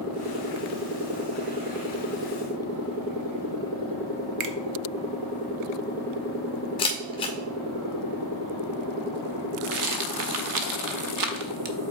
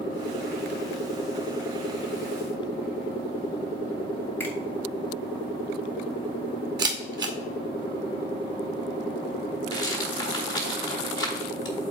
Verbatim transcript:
(no speech)